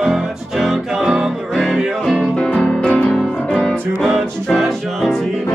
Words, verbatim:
Much junk on the radio, too much trash on T V.